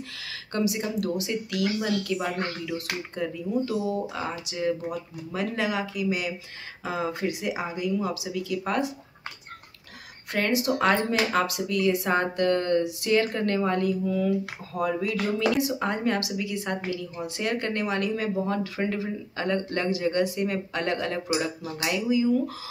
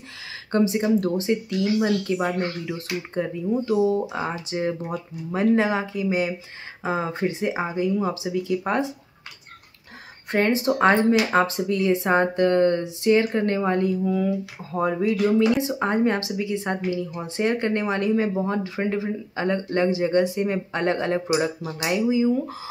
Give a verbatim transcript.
कम से कम दो से तीन मंथ के बाद मैं वीडियो शूट कर रही हूँ। तो आज बहुत मन लगा कि मैं आ, फिर से आ गई हूँ आप सभी के पास फ्रेंड्स। तो आज मैं आप सभी के साथ शेयर करने वाली हूँ हॉल वीडियो मिनी। तो आज मैं आप सभी के साथ मिनी हॉल शेयर करने वाली हूँ। मैं बहुत डिफरेंट डिफरेंट अलग अलग जगह से मैं अलग अलग प्रोडक्ट मंगाई हुई हूँ